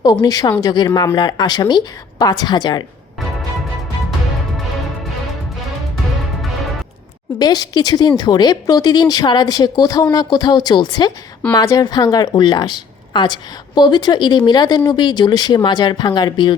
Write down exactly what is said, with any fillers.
অগ্নিসংযোগের মামলার আসামি পাঁচ হাজার। বেশ কিছুদিন ধরে প্রতিদিন সারা দেশে কোথাও না কোথাও চলছে মাজার ভাঙার উল্লাস। আজ পবিত্র ঈদে মিলাদুন্নবী জুলুসে মাজার ভাঙার বিরুদ্ধে